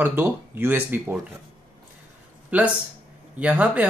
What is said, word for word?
और दो USB port है। प्लस यहां पे